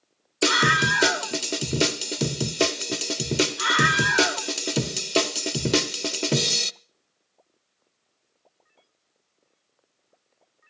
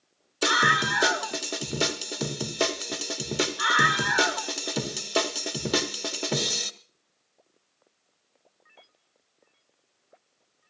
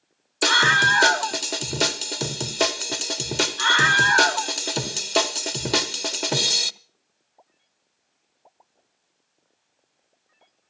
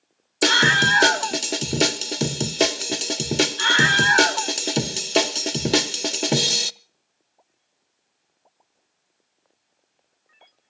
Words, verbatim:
(no speech)